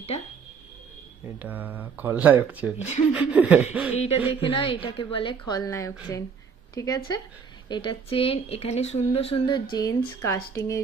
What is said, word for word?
এটা এটা খলনায়ক চেন। এইটা দেখে নাও, এটাকে বলে খলনায়ক চেন, ঠিক আছে? এটা চেন, এখানে সুন্দর সুন্দর জেন্টস কাস্টিং এ